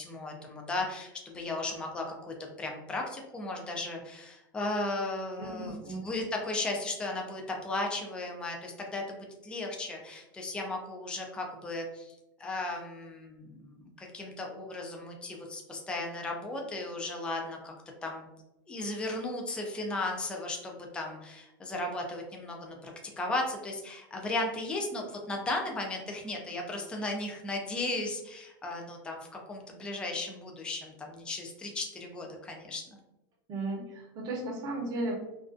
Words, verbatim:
всему этому, да, чтобы я уже могла какую-то прям практику, может, даже, э, будет такое счастье, что она будет оплачиваемая, то есть тогда это будет легче. То есть я могу уже как бы, эм, каким-то образом уйти вот с постоянной работы, и уже ладно как-то там извернуться финансово, чтобы там зарабатывать немного, но практиковаться. То есть, а, варианты есть, но вот на данный момент их нет. И я просто на них надеюсь, а, ну, там в каком-то ближайшем будущем, там не через три четыре года, конечно. Мгм. Ну, то есть на самом деле